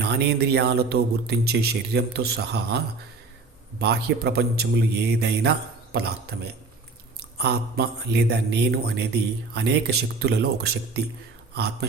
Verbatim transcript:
జ్ఞానేంద్రియాలతో గుర్తించే శరీరంతో సహా బాహ్య ప్రపంచములు ఏదైనా పదార్థమే. ఆత్మ లేదా నేను అనేది అనేక శక్తులలో ఒక శక్తి. ఆత్మ